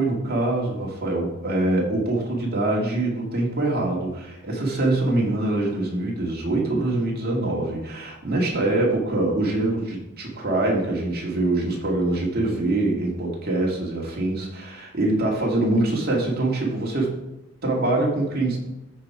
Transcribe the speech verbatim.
No caso, Rafael, é Oportunidade no Tempo Errado. Essa série, se eu não me engano, ela é de dois mil e dezoito ou dois mil e dezenove. Nesta época, o gênero de true crime que a gente vê hoje nos programas de T V, em podcasts e afins, ele está fazendo muito sucesso. Então, tipo, você trabalha com crimes